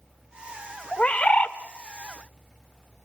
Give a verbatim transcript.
(no speech)